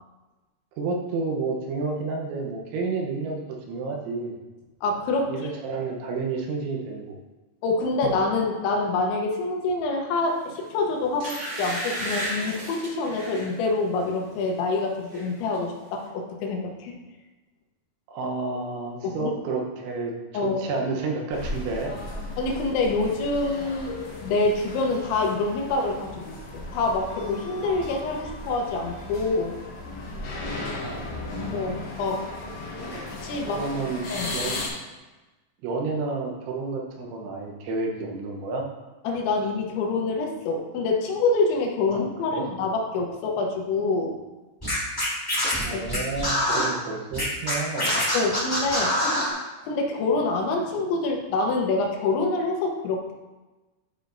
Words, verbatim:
그것도 뭐 중요하긴 한데, 뭐 개인의 능력이 더 중요하지. 아, 그렇게. 일을 잘하면 당연히 승진이 되는 거고. 어, 근데 나는, 나는 만약에 승진을 하, 시켜줘도 하고 싶지 않고 그냥 이 포지션에서 이대로 막 이렇게 나이가 들어서 은퇴하고 싶다? 어떻게 생각해? 아, 썩 그렇게 좋지 어. 않은 생각 같은데. 아니, 근데 요즘 내 주변은 다 이런 생각을 가지고 있어. 다 막 별로 힘들게 살고 싶어 하지 않고, 뭐, 막, 굳이 막, 그러면 연, 연애나 결혼 같은 건 아예 계획이 없는 거야? 아니, 난 이미 결혼을 했어. 근데 친구들 중에 아, 결혼한 그래? 사람은 나밖에 없어가지고, 어, 결혼을 벌써 했구나. 어, 근데, 근데 결혼 안 한 친구들, 나는 내가 결혼을 해서 그렇게